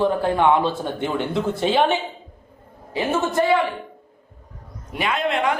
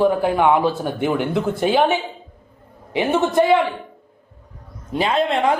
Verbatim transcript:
కొరకైన ఆలోచన దేవుడు ఎందుకు చేయాలి? ఎందుకు చేయాలి? న్యాయమేనా?